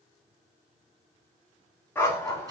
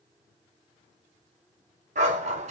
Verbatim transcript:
(no speech)